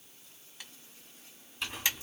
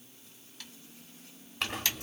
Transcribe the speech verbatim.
(no speech)